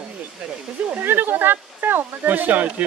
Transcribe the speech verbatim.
可是如果他在我们的，会吓一跳。